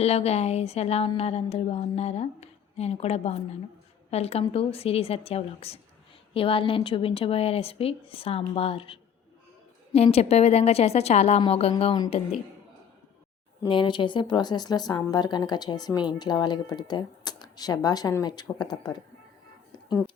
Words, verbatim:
Hello guys, ఎలా ఉన్నారు? అందరూ బాగున్నారా? నేను కూడా బాగున్నాను. Welcome to Siri Satya vlogs. ఇవాళ నేను చూపించబోయే రెసిపీ సాంబార్. నేను చెప్పే విధంగా చేస్తే చాలా అమోఘంగా ఉంటుంది. నేను చేసే ప్రాసెస్లో సాంబార్ కనుక చేసి మీ ఇంట్లో వాళ్ళకి పెడితే శబాష్ అని మెచ్చుకోక తప్పరు.